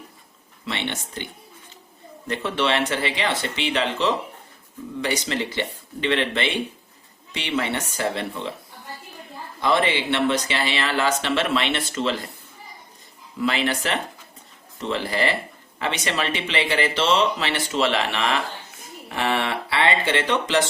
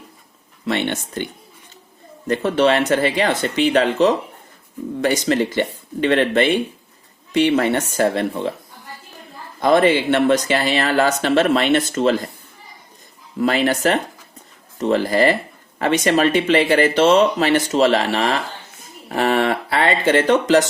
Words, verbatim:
Minus three. देखो दो answer है क्या, उसे पी डाल को इसमें लिख लिया, divided by P minus seven होगा। और एक नंबर्स क्या है यहाँ, लास्ट नंबर माइनस ट्वेल्व है, माइनस ट्वेल्व है। अब इसे मल्टीप्लाई करें तो माइनस ट्वेल्व आना, ऐड करें तो प्लस